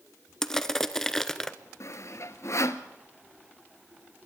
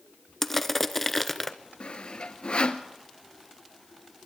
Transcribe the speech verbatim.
(no speech)